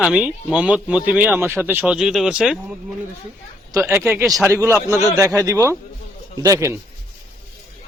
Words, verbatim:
আমি মোহাম্মদ মতি মিয়া, আমার সাথে সহযোগিতা করছে তো একে একে শাড়িগুলো আপনাদের দেখাই দিব। দেখেন